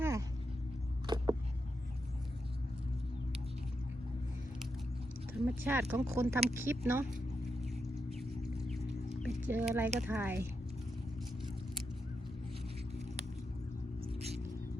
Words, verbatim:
Hmm.ธรรมชาติของคนทำคลิปเนาะไปเจออะไรก็ถ่าย